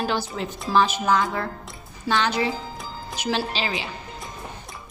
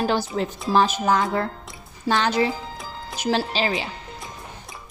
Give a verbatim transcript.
handles with much larger, larger treatment area.